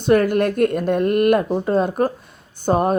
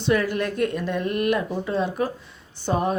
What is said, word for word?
വേൾഡിലേക്ക് എൻ്റെ എല്ലാ കൂട്ടുകാർക്കും സ്വാഗതം.